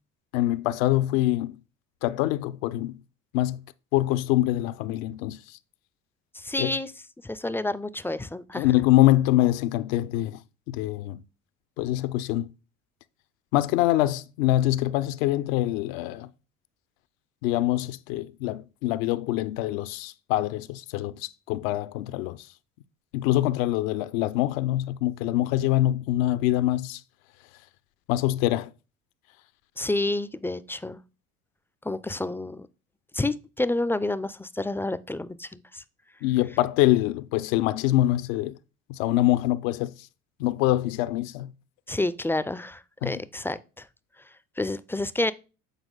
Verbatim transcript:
En mi pasado fui católico por im más que por costumbre de la familia, entonces, pero Sí, s se suele dar mucho eso. en Ajá. algún momento me desencanté de de, pues, esa cuestión. Más que nada las las discrepancias que había entre el, ah, digamos, este, la la vida opulenta de los padres o sacerdotes comparada contra los incluso contra lo de la las monjas, ¿no? O sea, como que las monjas llevan u una vida más más austera. Sí, de hecho, como que son sí, tienen una vida más austera ahora que lo mencionas. Y aparte el, pues, el machismo, ¿no? Ese de, o sea, una monja no puede ser no puede oficiar misa. Sí, claro, Ajá. exacto. Pues es pues es que